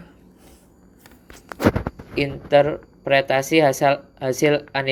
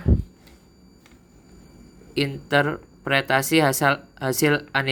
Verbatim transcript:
interpretasi hasil hasil